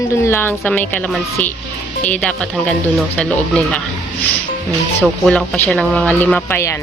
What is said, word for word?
Doon lang sa may kalamansi. Eh, dapat hanggang doon sa loob nila. So, kulang pa siya ng mga lima pa yan.